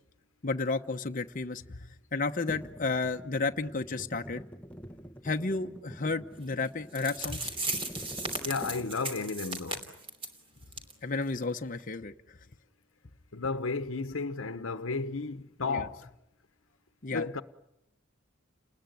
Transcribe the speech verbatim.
but The Rock also get famous. And after that, uh, the rapping culture started. Have you heard the rapping uh, rap songs? Yeah, I love Eminem though. Eminem is also my favorite. The way he sings and the way he Yeah, talks, the yeah.